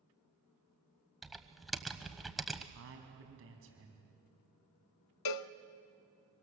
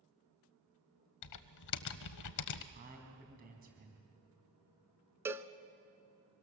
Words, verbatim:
I couldn't answer him.